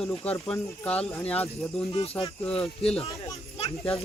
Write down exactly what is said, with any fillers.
लोकार्पण काल आणि आज या दोन दिवसात केलं आणि त्या